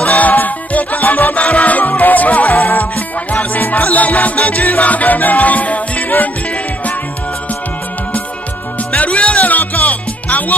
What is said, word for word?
Nigeria